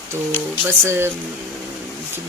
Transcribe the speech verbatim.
तो बस